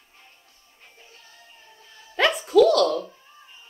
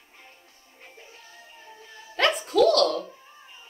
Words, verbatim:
That's cool.